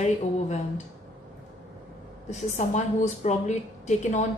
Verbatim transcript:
very overwhelmed. This is someone who's probably taken on